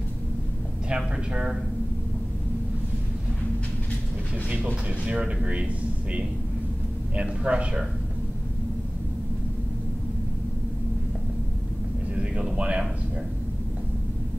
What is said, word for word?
temperature, which is equal to zero degrees C, and pressure, which is equal to one atmosphere.